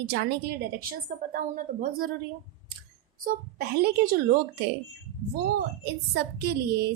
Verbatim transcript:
जाने के लिए डायरेक्शंस का पता होना तो बहुत ज़रूरी है। सो so, पहले के जो लोग थे वो इन सब के लिए